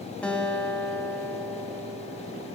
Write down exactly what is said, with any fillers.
(no speech)